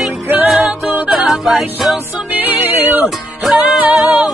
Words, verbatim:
encanto da paixão sumiu. Oh.